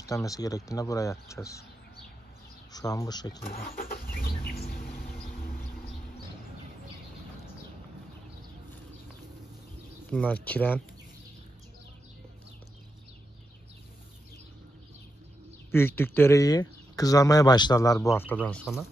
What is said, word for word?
Tutmesi gerektiğinde buraya atacağız. Şu an bu şekilde. Bunlar kiren. Büyüklükleri iyi. Kızarmaya başlarlar bu haftadan sonra.